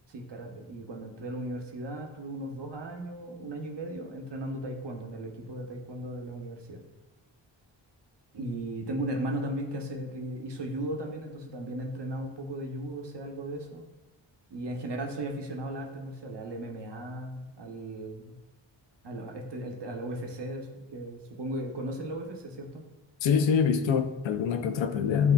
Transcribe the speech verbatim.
Sí, karate. Y cuando entré a la universidad estuve unos dos años, un año y medio entrenando taekwondo en el equipo de taekwondo de la universidad. Y tengo un hermano también que, hace, que hizo judo también, entonces también he entrenado un poco de judo, sé algo de eso. Y en general soy aficionado a las artes marciales, al M M A, al, al, a, este, a la U F C, que supongo que conocen la U F C, ¿cierto? Sí, sí, he visto alguna que otra pelea.